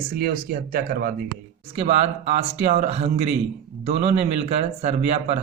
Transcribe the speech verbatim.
इसलिए उसकी हत्या करवा दी गई। उसके बाद ऑस्ट्रिया और हंगरी दोनों ने मिलकर सर्बिया पर